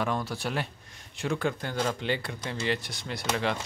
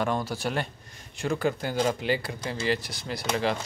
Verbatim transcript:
आ रहा हूँ, तो चलें शुरू करते हैं, ज़रा प्ले करते हैं, वी एच एस में से लगाते